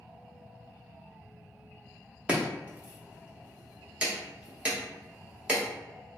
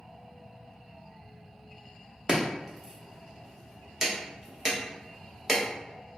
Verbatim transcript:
(no speech)